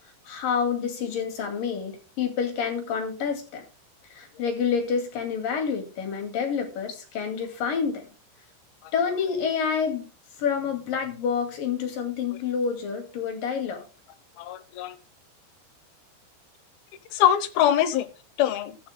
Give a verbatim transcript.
how decisions are made, people can contest them, regulators can evaluate them, and developers can refine them, turning A I from a black box into something closer to a dialogue. Sounds promising to me.